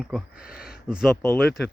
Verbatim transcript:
запалити